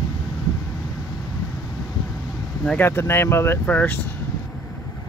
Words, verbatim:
And I got the name of it first.